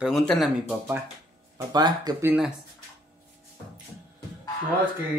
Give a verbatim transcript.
Pregúntale a mi papá. Papá, ¿qué opinas? No, es que